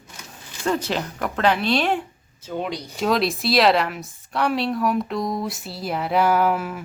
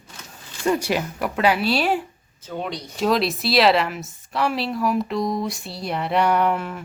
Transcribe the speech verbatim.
શું છે કપડાની જોડી જોડી Siyaram coming home to Siyaram.